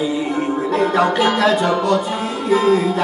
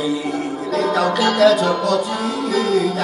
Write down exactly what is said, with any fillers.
你有激嘅着個主人。